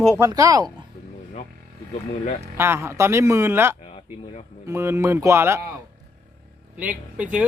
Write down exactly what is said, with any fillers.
หกพันเก้าเป็นหมื่นเนาะติดกับหมื่นแล้วอ่าตอนนี้หมื่นแล้วตีหมื่นแล้วหมื่นหมื่นกว่าแล้วเล็กไปซื้อ